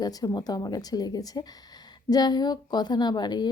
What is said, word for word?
গাছের মতো আমার কাছে লেগেছে। যাই হোক, কথা না বাড়িয়ে